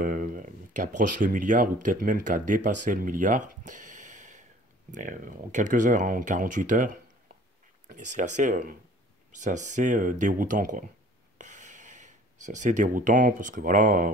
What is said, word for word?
euh, qui approche le milliard ou peut-être même qui a dépassé le milliard euh, en quelques heures, hein, en quarante-huit heures. Et c'est assez, euh, c'est assez euh, déroutant, quoi. C'est assez déroutant parce que voilà...